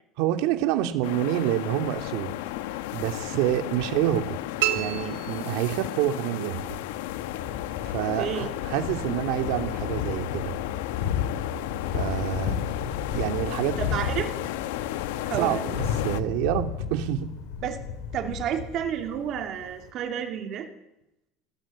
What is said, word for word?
هو كده كده مش مضمونين لان هم اسود، بس مش هيهجم يعني، هيخاف هو كمان زيهم. امم فحاسس ان انا عايز اعمل حاجه زي كده. ف يعني الحاجات طب عارف، هقول صعب، لك. بس يا رب. بس طب مش عايز تعمل اللي هو سكاي دايفنج ده؟